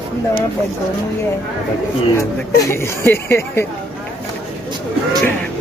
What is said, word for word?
Đâu nó bền cuộn như vậy.